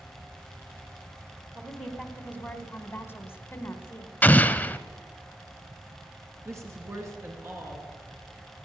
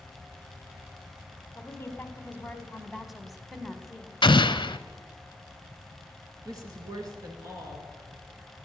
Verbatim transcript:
What was the effect of his words upon the bachelors? Could not see it. This is worse than all.